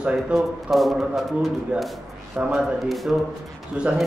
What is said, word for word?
Susah itu kalau menurut aku juga sama tadi itu susahnya